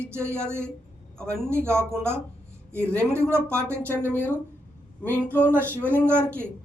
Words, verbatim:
చేయాలి అవన్నీ కాకుండా ఈ రెమెడీ కూడా పాటించండి. మీరు మీ ఇంట్లో ఉన్న శివలింగానికి